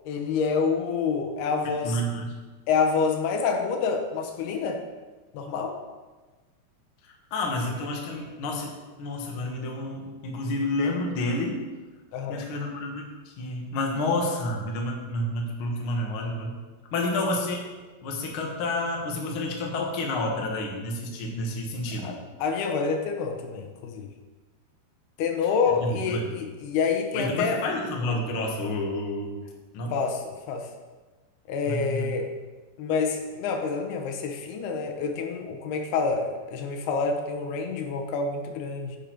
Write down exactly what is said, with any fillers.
Ele é o. É a voz. É a voz mais aguda masculina? Normal? Ah, mas então acho que. Nossa, nossa, agora me deu um. Inclusive, lembro dele. E acho Aham. que ele é namorado aqui. Mas, nossa, me deu uma, uma, uma, uma memória agora. Mas então você. Você canta. Você gostaria de cantar o que na ópera daí? Nesse, esti- nesse sentido? A minha voz é tenor também, inclusive. Tenor e, e, e aí tem Mas você faz até. essa voz grossa? ô, ô, Não? Faço, faço. É, mas, não, apesar da minha voz ser fina, né? Eu tenho, um- como é que fala? Já me falaram que eu tenho um range vocal muito grande.